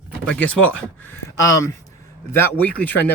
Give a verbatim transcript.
But guess what? Um, that weekly trend